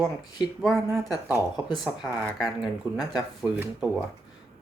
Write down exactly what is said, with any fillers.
คิดว่าน่าจะต่อเข้าพฤษภาการเงินคุณน่าจะฟื้นตัว